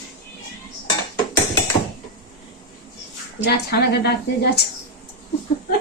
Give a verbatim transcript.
যা ছানাকে ডাকতে যাচ্ছ